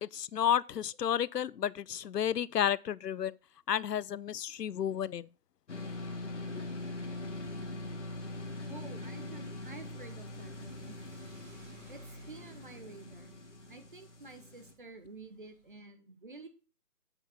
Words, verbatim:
It's not historical, but it's very character driven and has a mystery woven in. Oh, I have I've heard of that one. It's been on my radar. I think my sister read it and really